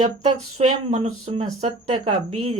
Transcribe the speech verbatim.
जब तक स्वयं मनुष्य में सत्य का बीज